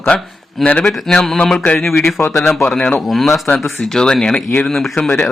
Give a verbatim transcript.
നിലവിൽ നമ്മൾ കഴിഞ്ഞ വീഡിയോ ഭാഗത്തെല്ലാം പറഞ്ഞാണ് ഒന്നാം സ്ഥാനത്ത് സിജോ തന്നെയാണ് ഈ ഒരു നിമിഷം വരെ